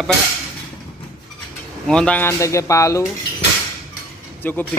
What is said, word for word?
Ngontangan tege Palu cukup